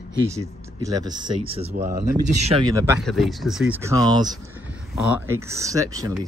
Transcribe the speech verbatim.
heated leather seats as well. Let me just show you the back of these, because these cars are exceptionally